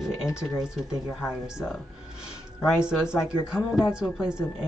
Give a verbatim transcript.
It integrates within your higher self, right? So it's like you're coming back to a place of